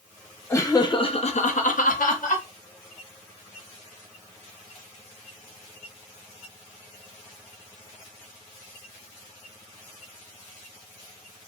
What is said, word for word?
(no speech)